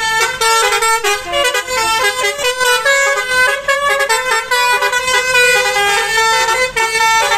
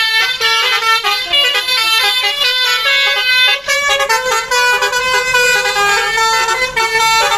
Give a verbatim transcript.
(no speech)